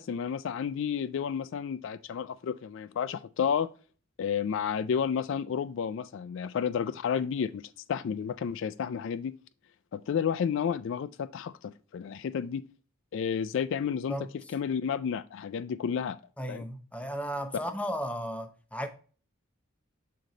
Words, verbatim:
ما مثلا عندي دول مثلا بتاعت شمال افريقيا ما ينفعش احطها آه، مع دول مثلا اوروبا مثلا، ده فرق درجات حراره كبير، مش هتستحمل المكن، مش هيستحمل الحاجات دي. فابتدى الواحد ان هو دماغه تفتح اكتر في الحتت دي. آه، ازاي تعمل نظام تكييف بالظبط. كامل للمبنى، الحاجات دي كلها، فاهم؟ ايوه، أي- انا ف- بصراحه عك...